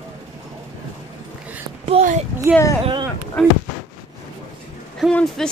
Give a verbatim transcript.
But yeah, who wants this?